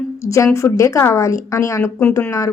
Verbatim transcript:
Junk ఫుడ్డే కావాలి అని అనుకుంటున్నారు.